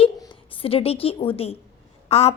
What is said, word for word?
शिरडी की उदी। आप